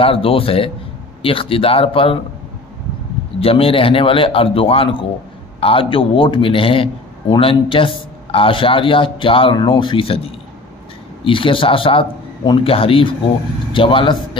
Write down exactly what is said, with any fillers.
दोस्त है, इख्तिदार पर जमे रहने वाले अर्दोगान को आज जो वोट मिले हैं उनचास आशारिया चार नौ फीसदी, इसके साथ साथ उनके हरीफ को चवालीस